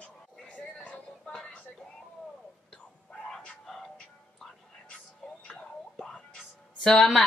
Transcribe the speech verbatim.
So I'm